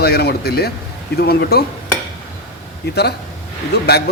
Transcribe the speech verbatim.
ಏನು ಮಾಡುತ್ತೆ ಇಲ್ಲಿ ಇದು ಬಂದ್ಬಿಟ್ಟು ಈ ಥರ ಇದು ಬ್ಯಾಕ್